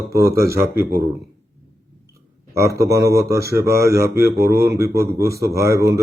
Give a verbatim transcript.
তৎপরতায় ঝাঁপিয়ে পড়ুন। আর্তমানবতার সেবায় ঝাঁপিয়ে পড়ুন। বিপদগ্রস্ত ভাই বোনদের